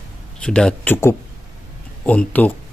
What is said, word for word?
sudah cukup untuk